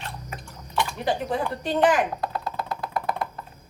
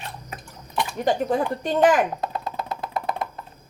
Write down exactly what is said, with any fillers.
You tak cukup satu tin kan?